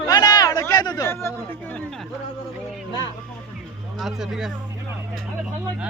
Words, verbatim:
না ওটা কে তো না আচ্ছা ঠিক আছে